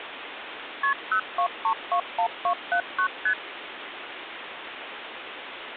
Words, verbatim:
(no speech)